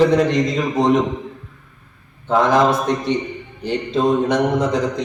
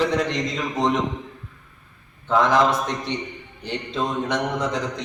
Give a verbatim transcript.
രീതികൾ പോലും കാലാവസ്ഥയ്ക്ക് ഏറ്റവും ഇണങ്ങുന്ന തരത്തിൽ